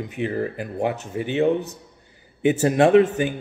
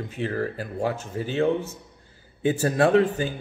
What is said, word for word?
computer and watch videos. It's another thing